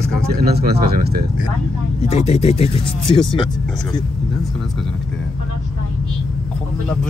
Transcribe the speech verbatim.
なんすかなんすかじゃなくて、痛い痛い痛い痛い痛い強すぎて、なんすかなんすかじゃなくて、こんなブ